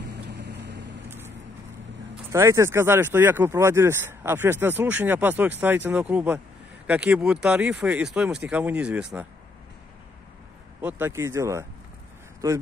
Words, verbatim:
Строители сказали, что якобы проводились общественные слушания о постройке строительного клуба. Какие будут тарифы и стоимость, никому не известно. Вот такие дела.